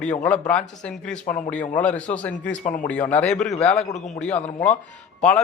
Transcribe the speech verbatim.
முடியும், உங்களால் branches increase பண்ண முடியும், உங்களால் ரிசோர்ஸ் இன்க்ரீஸ் பண்ண முடியும், நிறைய பேருக்கு வேலை கொடுக்க முடியும். அதன் மூலம் பல